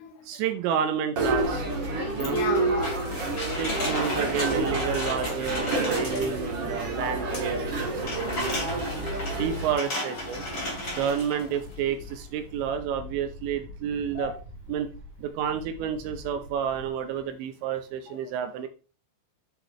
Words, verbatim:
Strict government laws, you know, strict rules against illegal logging, mining, and uh, land clearing, et cetera. You know, deforestation. Government, if takes strict laws, obviously it will. Uh, I mean, the consequences of uh, you know whatever the deforestation is happening,